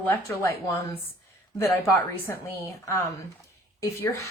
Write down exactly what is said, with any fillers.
electrolyte ones that I bought recently. Um, if you're